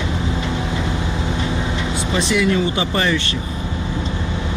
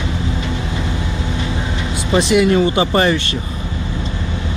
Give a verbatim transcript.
Спасение утопающих.